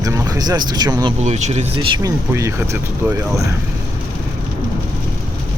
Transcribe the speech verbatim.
Йдемо на хазяйство, чому воно було і через ячмінь поїхати туди, але